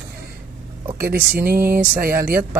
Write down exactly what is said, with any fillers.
Oke, di sini saya lihat